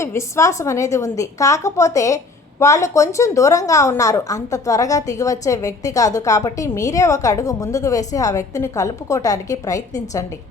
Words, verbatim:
విశ్వాసం అనేది ఉంది. కాకపోతే వాళ్ళు కొంచెం దూరంగా ఉన్నారు. అంత త్వరగా దిగివచ్చే వ్యక్తి కాదు. కాబట్టి మీరే ఒక అడుగు ముందుకు వేసి ఆ వ్యక్తిని కలుపుకోవటానికి ప్రయత్నించండి.